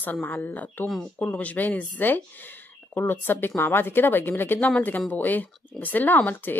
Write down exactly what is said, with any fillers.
مع الثوم كله مش باين ازاي، كله اتسبك مع بعض كده، بقت جميله جدا. عملت جنبه ايه بسله، عملت ايه